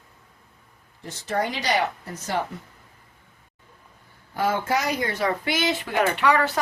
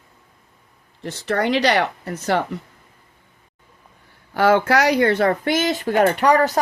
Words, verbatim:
Just strain it out in something. Okay, here's our fish. We got our tartar sauce.